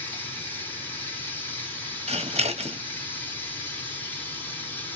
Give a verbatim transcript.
(no speech)